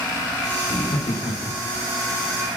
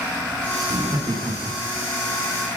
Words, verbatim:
(no speech)